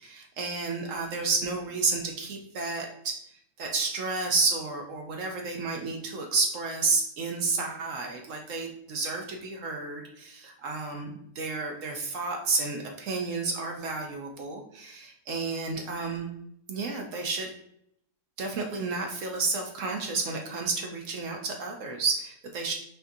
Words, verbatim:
and uh, there's no reason to keep that that stress or or whatever they might need to express inside. Like, they deserve to be heard. Um, their their thoughts and opinions are valuable, and um, yeah, they should definitely not feel as self-conscious when it comes to reaching out to others. That they should